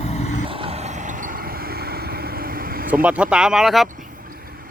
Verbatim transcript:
สมบัติพ่อตามาแล้วครับ